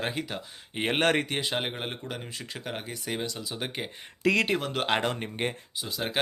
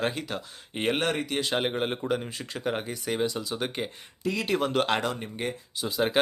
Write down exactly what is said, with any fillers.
ರಹಿತ ಈ ಎಲ್ಲ ರೀತಿಯ ಶಾಲೆಗಳಲ್ಲೂ ಕೂಡ ನೀವು ಶಿಕ್ಷಕರಾಗಿ ಸೇವೆ ಸಲ್ಲಿಸೋದಕ್ಕೆ ಟಿ ಇ ಟಿ ಒಂದು ಆಡ್ ಆನ್ ನಿಮಗೆ. ಸೊ ಸರ್ಕಾರಿ